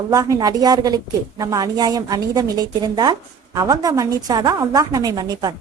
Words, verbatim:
அல்லாஹ்வின் அடியார்களுக்கு நம்ம அநியாயம் அநீதம் இழைத்திருந்தால் அவங்க மன்னிச்சாதான் அல்லாஹ் நம்மை மன்னிப்பான்.